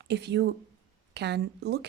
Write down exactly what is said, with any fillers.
if you can look